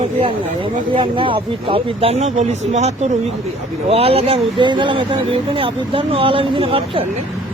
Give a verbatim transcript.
අපි අපි දන්නවා පොලිස් මහත්වරු ඔයාලා දැන් උදේ ඉඳලා මෙතන දිනුනේ අපි දන්නවා ඔයාලා විදින කට්ට